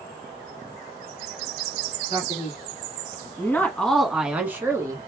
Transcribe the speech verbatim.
Not all ions, surely.